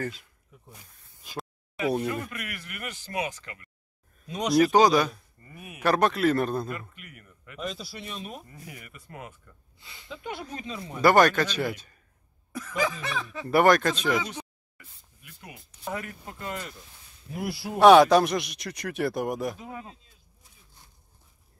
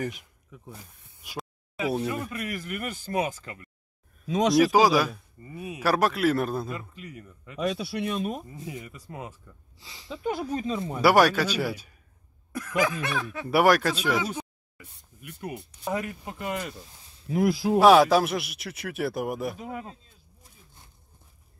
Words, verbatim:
Какой? Что вы привезли? Значит, смазка, блядь. Ну, а не то, да? Нет. Карбоклинер надо. Карбоклинер. А, это... а это что, не оно? Не, это смазка. Это тоже будет нормально. Давай качать. Как не горит? Давай качать. Литов. Горит пока это. Ну и что? А, там же чуть-чуть этого, да. Ну, давай.